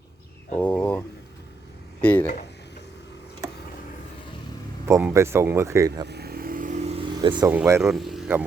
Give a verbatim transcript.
โอ้พี่เนี่ยผมไปส่งเมื่อคืนครับไปส่งวัยรุ่นกัม